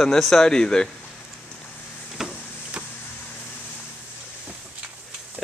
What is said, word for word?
On this side either.